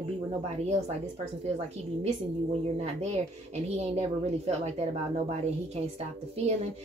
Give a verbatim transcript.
be with nobody else. Like, this person feels like he be missing you when you're not there, and he ain't never really felt like that about nobody, and he can't stop the feeling.